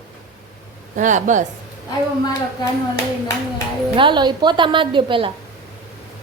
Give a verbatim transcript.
હા બસ આવ્યો મારો કાનો લઈને આવ્યો. હાલો એ પોતા માર દો પેલા.